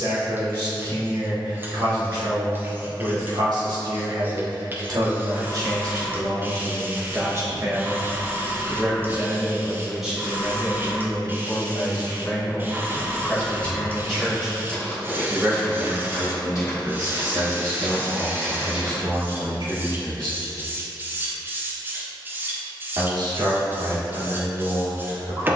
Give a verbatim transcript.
sacrilegious king here, causing trouble. Would it cost us dear? Has it totally not a chance to belong to the Dachi family, the representative of which is a mega newly organized Bengal Presbyterian church? The representative of the neighborhood's says a snowfall has its storms-born tributaries. I will start by thundering roar across